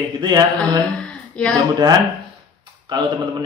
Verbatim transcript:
gitu ya teman-teman. Uh, ya. Mudah-mudahan kalau teman-teman